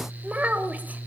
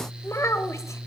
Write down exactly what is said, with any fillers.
Mouse.